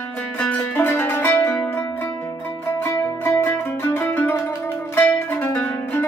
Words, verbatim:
(no speech)